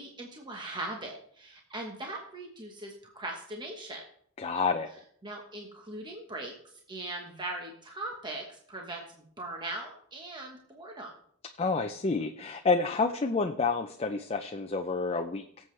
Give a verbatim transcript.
into a habit, and that reduces procrastination. Got it. Now, including breaks and varied topics prevents burnout and boredom. Oh, I see. And how should one balance study sessions over a week?